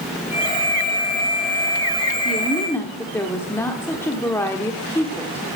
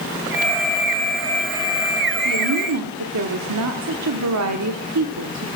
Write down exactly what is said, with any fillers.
Feeling that there was not such a variety of people